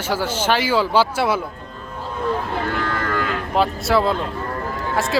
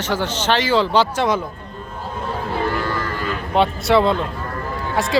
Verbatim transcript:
হাজার শাহিওয়াল বাচ্চা ভালো, বাচ্চা ভালো। আজকে